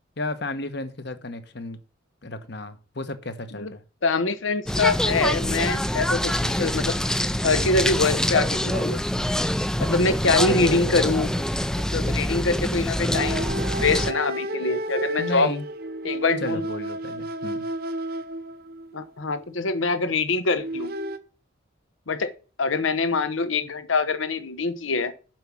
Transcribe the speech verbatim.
या family friends के साथ कनेक्शन रखना, वो सब कैसा चल रहा है? फैमिली फ्रेंड्स का है, मैं ऐसा कुछ मतलब हर चीज़ अभी वर्क पे आके तो मतलब मैं क्या ही रीडिंग करूँ, मतलब रीडिंग करके कोई ना कोई टाइम वेस्ट है ना अभी के लिए, कि अगर मैं जॉब नहीं, एक बार चलो बोल लो पहले। हम्म, हाँ हाँ, तो जैसे मैं अगर रीडिंग कर लूँ, बट अगर मैंने मान लो एक घंटा अगर मैंने रीडिंग की है